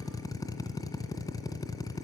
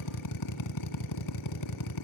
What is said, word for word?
(no speech)